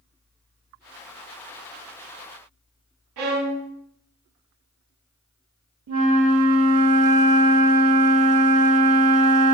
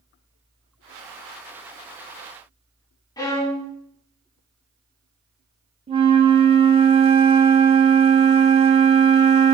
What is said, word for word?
(no speech)